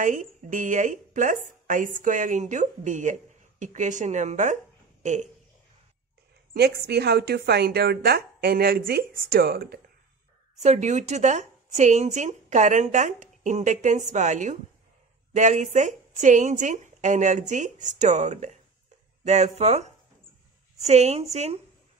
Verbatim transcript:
I di plus I square into dl. Equation number A. Next we have to find out the energy stored. So due to the change in current and inductance value, there is a change in energy stored. Therefore, change in